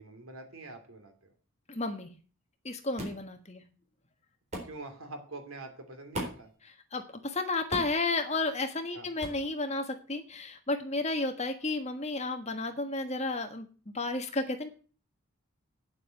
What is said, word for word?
Mummy बनाती हैं या आप ही बनाते हो? मम्मी, इसको मम्मी बनाती है। क्यों आपको अपने हाथ का पसंद नहीं आता? अब पसंद आता है और ऐसा नहीं कि हाँ। मैं नहीं बना सकती, बट मेरा ये होता है कि मम्मी आप बना दो मैं ज़रा बारिश का कहते हैं